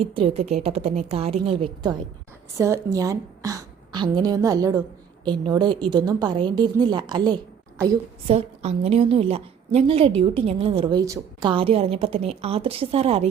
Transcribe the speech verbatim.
ഇത്രയൊക്കെ കേട്ടപ്പോൾ തന്നെ കാര്യങ്ങൾ വ്യക്തമായി. സർ, ഞാൻ അങ്ങനെയൊന്നും അല്ലടോ. എന്നോട് ഇതൊന്നും പറയേണ്ടിയിരുന്നില്ല അല്ലേ? അയ്യോ സർ, അങ്ങനെയൊന്നുമില്ല. ഞങ്ങളുടെ ഡ്യൂട്ടി ഞങ്ങൾ നിർവഹിച്ചു. കാര്യം അറിഞ്ഞപ്പോൾ തന്നെ ആദർശ് സാർ അറിയിക്കും